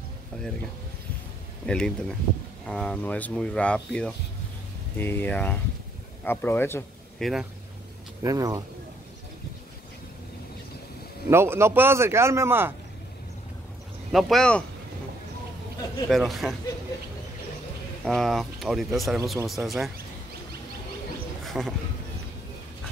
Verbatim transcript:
A ver, el internet uh, no es muy rápido. Y uh, aprovecho. Mira, mira, mi mamá. No, no puedo acercarme, mamá. No puedo. Pero uh, ahorita estaremos con ustedes, ¿eh?